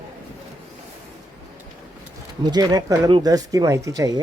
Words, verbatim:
मुझे ना कलम दस की माहिती चाहिए।